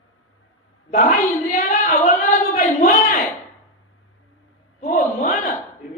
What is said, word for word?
दहा इंद्रियाला आवडणारा जो काही मन आहे तो मन